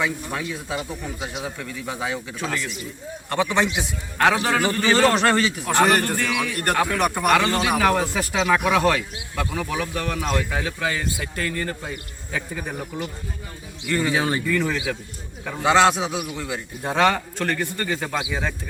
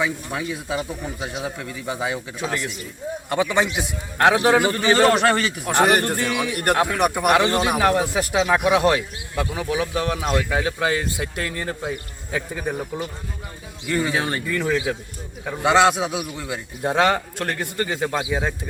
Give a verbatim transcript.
ভাঙিয়েছে তারা তো পঞ্চাশ হাজার পেবিদি বা যাই হোক চলে গেছে, আবার তো ভাঙতেছে। আরো ধরেন অসহায় হয়ে যেতেছে, আরো যদি চেষ্টা না করা হয় বা কোনো বলব দেওয়া না হয় তাহলে প্রায় ষাটটা ইউনিয়নে প্রায় এক থেকে দেড় লক্ষ লোক গ্রিন হয়ে যাবে। কারণ যারা আছে তাদের বাড়িতে, যারা চলে গেছে তো গেছে, বাকি আর এক থেকে